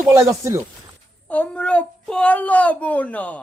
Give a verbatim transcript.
বলা যাচ্ছিল আমরা পালাবো না।